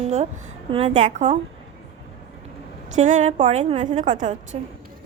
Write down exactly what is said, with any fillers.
সুন্দর, তোমরা দেখো। চলো এবার পরে তোমাদের সাথে কথা হচ্ছে।